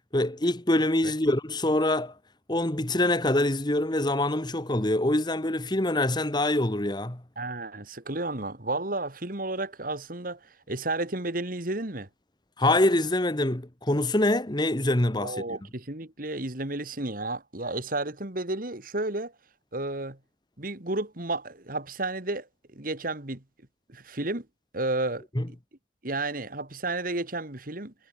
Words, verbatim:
Ve ilk bölümü izliyorum. Sonra onu bitirene kadar izliyorum ve zamanımı çok alıyor. O yüzden böyle film önersen daha iyi olur ya. He, sıkılıyor mu? Valla film olarak aslında Esaretin Bedeli'ni izledin mi? Hayır, izlemedim. Konusu ne? Ne üzerine bahsediyor? Oo, kesinlikle izlemelisin ya. Ya Esaretin Bedeli şöyle, e, bir grup ma- hapishanede geçen bir film. E, Hı? Yani hapishanede geçen bir film.